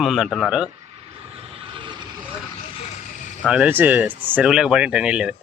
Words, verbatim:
ముందంటున్నారు. నాకు తెలిసి చెరువులేక పడి ట్రైన్ వెళ్ళేవి.